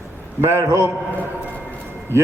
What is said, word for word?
Merhum